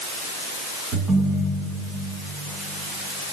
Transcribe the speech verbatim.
(no speech)